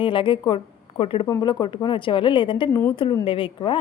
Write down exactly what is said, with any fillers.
ఇలాగే కొట్టుడు పంపులో కొట్టుకొని వచ్చేవాళ్ళు. లేదంటే నూతులు ఉండేవి ఎక్కువ.